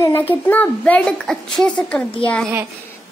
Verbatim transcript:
ना कितना बेड अच्छे से कर दिया है।